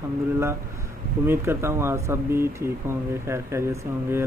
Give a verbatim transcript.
अल्हम्दुलिल्लाह उम्मीद करता हूँ आप सब भी ठीक होंगे, खैर खैरियत से होंगे।